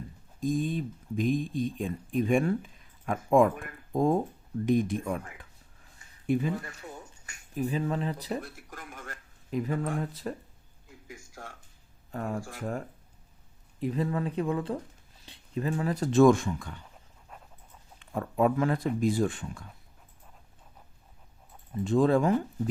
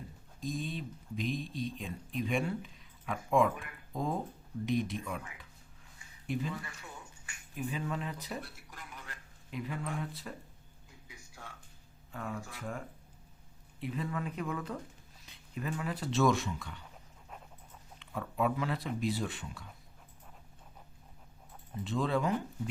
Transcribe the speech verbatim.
E V E N even, আর odd ও D D odd. Even even মানে হচ্ছে even মানে হচ্ছে আচ্ছা ইভেন মানে কি বলো তো? ইভেন মানে হচ্ছে জোড় সংখ্যা, আর অড মানে হচ্ছে বিজোড় সংখ্যা। জোড় এবং